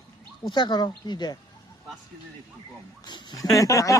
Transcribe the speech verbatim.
উঁচা করো কি দেখ পাঁচ কেজির একটু কম